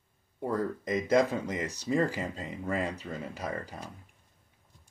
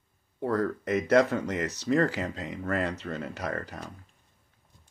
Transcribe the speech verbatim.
or a definitely a smear campaign ran through an entire town.